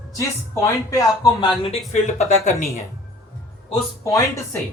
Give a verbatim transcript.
जिस पॉइंट पे आपको मैग्नेटिक फील्ड पता करनी है उस पॉइंट से